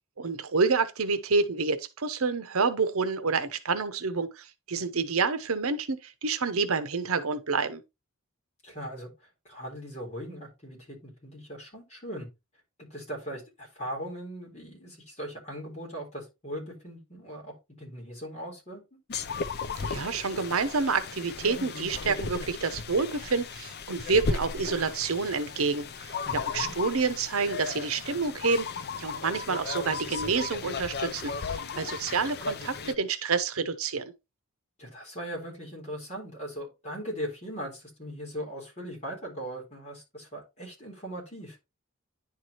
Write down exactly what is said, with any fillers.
Und ruhige Aktivitäten wie jetzt Puzzeln, Hörbuchrunden oder Entspannungsübungen, die sind ideal für Menschen, die schon lieber im Hintergrund bleiben. Klar, also gerade diese ruhigen Aktivitäten finde ich ja schon schön. Gibt es da vielleicht Erfahrungen, wie sich solche Angebote auf das Wohlbefinden oder auch die Genesung auswirken? Ja, schon gemeinsame Aktivitäten, die stärken wirklich das Wohlbefinden und wirken auch Isolation entgegen. Ja, und Studien zeigen, dass sie die Stimmung heben, ja, und manchmal auch sogar die Genesung unterstützen, weil soziale Kontakte den Stress reduzieren. Ja, das war ja wirklich interessant. Also danke dir vielmals, dass du mir hier so ausführlich weitergeholfen hast. Das war echt informativ.